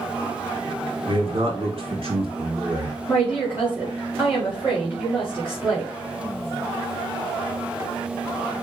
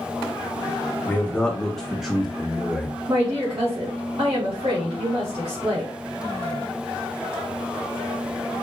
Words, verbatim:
We have not looked for truth in the way. My dear cousin, I am afraid you must explain.